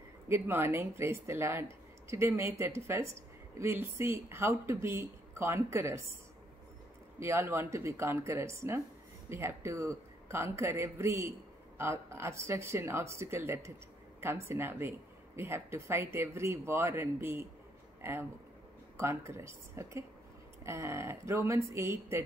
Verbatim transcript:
Good morning, praise the Lord. Today, May thirty-first, we'll see how to be conquerors. We all want to be conquerors, no? We have to conquer every uh, obstruction, obstacle that comes in our way. We have to fight every war and be uh, conquerors, okay? Uh, Romans eight thirty.